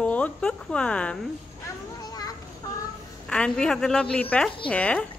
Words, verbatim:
Old bookworm. And we have the lovely Beth here.